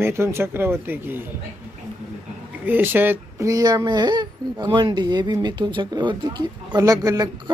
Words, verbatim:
मिथुन चक्रवर्ती की, ये शायद प्रिया में है घमंडी, ये भी मिथुन चक्रवर्ती की। अलग अलग